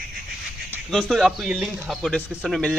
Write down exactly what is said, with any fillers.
दोस्तों आपको ये लिंक आपको डिस्क्रिप्शन में मिल